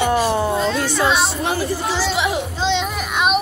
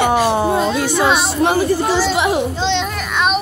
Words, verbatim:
Oh, he's so sweet. Mama gets goosebumps.